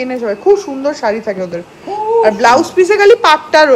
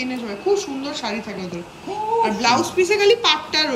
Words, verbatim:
সবাই খুব সুন্দর শাড়ি থাকে ওদের। আর ব্লাউজ পিসে খালি পাটটা